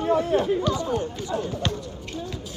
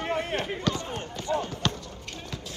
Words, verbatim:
Yeah, yeah.